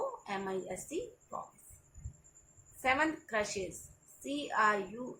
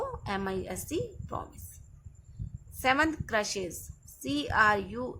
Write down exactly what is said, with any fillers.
M I S E, promise. Seventh, crushes, C R U